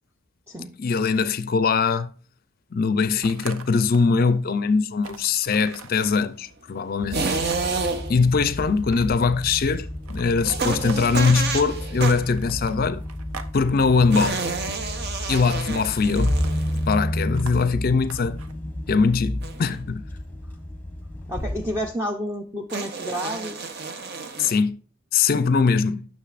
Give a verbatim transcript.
sim. E ele ainda ficou lá no Benfica, presumo eu, pelo menos uns sete dez anos, provavelmente. E depois, pronto, quando eu estava a crescer, era suposto entrar num desporto, ele deve ter pensado, olha, porque não o handball? E lá, lá fui eu, paraquedas, e lá fiquei muitos anos. E é muito giro. Ok, e tiveste em algum clube também federado? Sim, sempre no mesmo.